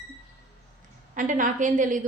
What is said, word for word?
అంటే నాకేం తెలీదు